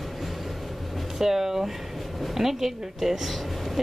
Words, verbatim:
So, and I did root this.